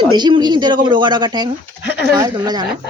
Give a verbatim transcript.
দেশি মুরগি কিন্তু এরকম রোগা রোগা ঠ্যাং হয়, তোমরা জানো।